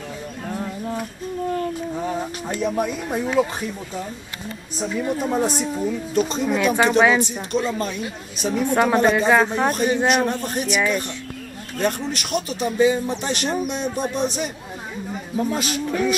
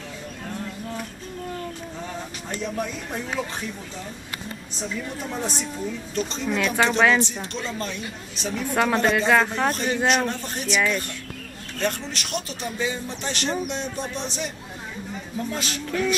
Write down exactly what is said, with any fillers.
הימאים היו לוקחים אותם, שמים אותם על הסיפון, דוקרים אותם כדי להוציא את כל המים, שמים אותם על הגב, והם היו חיים שנה וחצי ככה. ויכלו לשחוט אותם במתי שהם בזה. ממש...